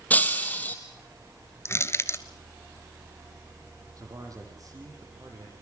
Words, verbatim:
So far as I can see, the party